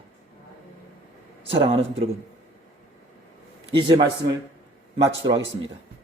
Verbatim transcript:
사랑하는 성도 여러분, 이제 말씀을 마치도록 하겠습니다.